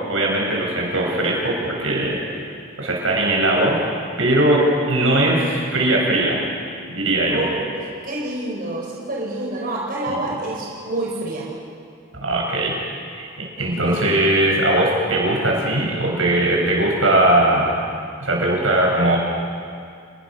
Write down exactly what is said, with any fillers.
Obviamente lo siento fresco porque, o sea, está en el agua, pero no es fría, fría, diría yo. Ay, qué lindo, súper lindo. No, acá el agua es muy fría. Ah, ok. Entonces, ¿a vos te gusta así? ¿O te, te gusta, o sea, te gusta como